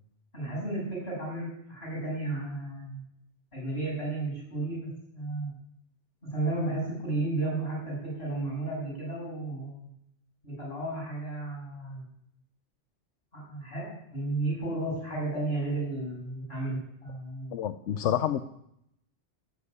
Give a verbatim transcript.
انا حاسس ان الفكره اتعملت في حاجه تانية، اجنبيه تانية مش كوري بس. بس انا دايما بحس الكوريين بياخدوا حتى الفكره لو معموله قبل كده وبيطلعوها حاجه ح- يعني فوق الوصف، حاجه تانية غير اللي اتعملت. بصراحة